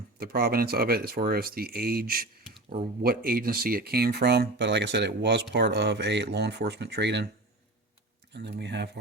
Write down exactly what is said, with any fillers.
the provenance of it as far as the age or what agency it came from. But like I said, it was part of a law enforcement trade-in. And then we have